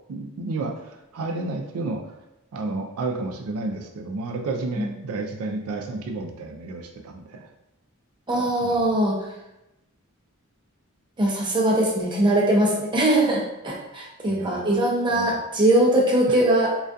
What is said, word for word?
には入れないっていうのはあのあるかもしれないんですけども、あらかじめだいいちだいにだいさん希望みたいなの用意してたんで。ああ、いや、さすがですね。手慣れてますね。っていうか、いろんな需要と供給が